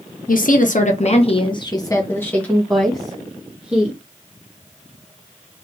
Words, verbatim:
You see the sort of man he is, she said with a shaking voice. He...